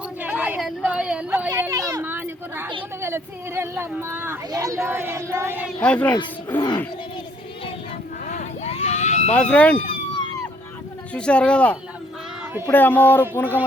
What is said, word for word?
Hi friends, boy friend. చూశారు కదా, ఇప్పుడే అమ్మవారు పూనకం